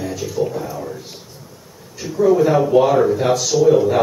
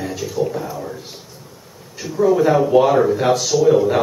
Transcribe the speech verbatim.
magical powers. To grow without water, without soil, without